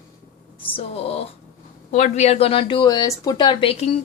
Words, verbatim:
So what we are gonna do is put our baking